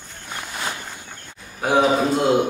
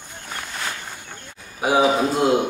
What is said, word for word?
那个盆子